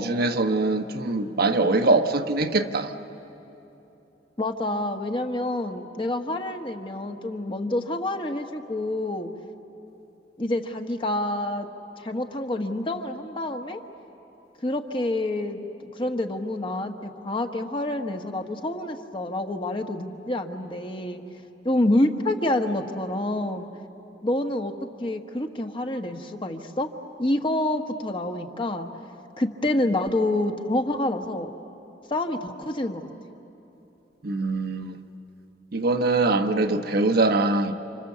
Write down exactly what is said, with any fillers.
중에서는 좀 많이 어이가 없었긴 했겠다. 맞아. 왜냐면 내가 화를 내면 좀 먼저 사과를 해주고 이제 자기가 잘못한 걸 인정을 한 다음에 그렇게 그런데 너무 나한테 과하게 화를 내서 나도 서운했어 라고 말해도 늦지 않은데 좀 물타기 하는 것처럼 너는 어떻게 그렇게 화를 낼 수가 있어? 이거부터 나오니까 그때는 나도 더 화가 나서 싸움이 더 커지는 것 같아. 음, 이거는 아무래도 배우자랑